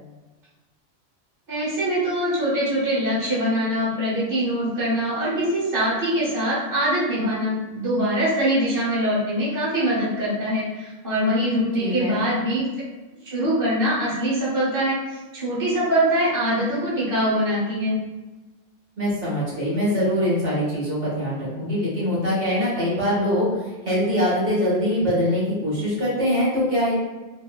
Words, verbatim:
ऐसे में तो छोटे छोटे लक्ष्य बनाना, प्रगति नोट करना और किसी साथी के साथ आदत निभाना दोबारा सही दिशा में लौटने में काफी मदद करता है। और वहीं रुकने ठीक के है। बाद भी फिर शुरू करना असली सफलता है। छोटी सफलताएं आदतों को टिकाऊ बनाती है। मैं समझ गई। मैं ज़रूर इन सारी चीज़ों का ध्यान रखूँगी। लेकिन होता क्या है ना, कई बार लोग हेल्दी आदतें जल्दी ही बदलने की कोशिश करते हैं, तो क्या